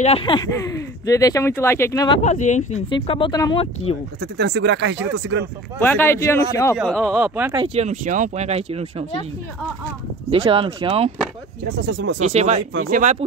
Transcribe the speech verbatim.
Deixa muito like aí que não vai fazer, hein, filho. Sem ficar botando a mão aqui, ó. Eu tô tentando segurar a carretilha, tô segurando. Põe a carretilha no chão, ó, ó, ó. Põe a carretilha no chão, põe a carretilha no chão. Assim, ó, ó. Deixa lá no chão. Tira essa sua, sua e você vai, vai, e você vai